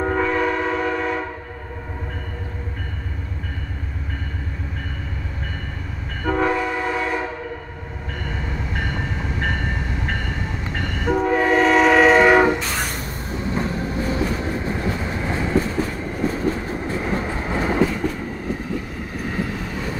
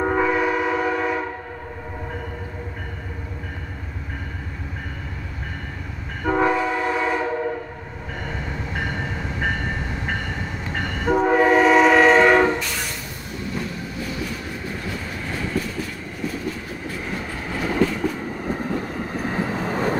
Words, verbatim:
(no speech)